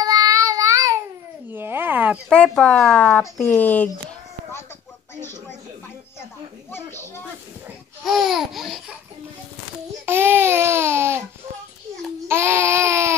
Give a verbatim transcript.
Yeah, Peppa Pig.